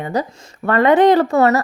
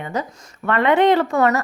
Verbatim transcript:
വളരെ എളുപ്പമാണ്.